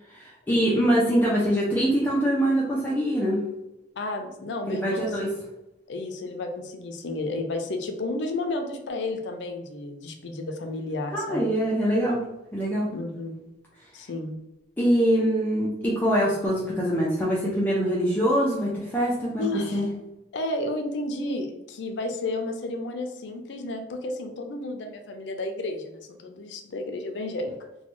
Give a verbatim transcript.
E, mas então vai ser dia trinta, então teu irmão ainda consegue ir, né? Ah, não, Ele meu vai irmão, dia dois. é isso, ele vai conseguir sim. E vai ser tipo um dos momentos pra ele também, de despedida familiar, Ah, sabe? é, é legal, é legal. Uhum. Sim. E, e qual é os planos pro casamento? Então vai ser primeiro no religioso, vai ter festa, como é que vai ser? É, eu entendi que vai ser uma cerimônia simples, né? Porque assim, todo mundo da minha família é da igreja, né? São todos da igreja evangélica.